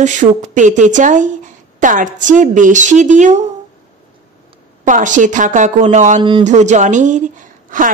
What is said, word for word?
সুখ পেতে চাই তার চেয়ে বেশি দিও। পাশে থাকা কোনো অন্ধজনের